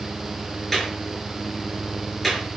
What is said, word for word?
(no speech)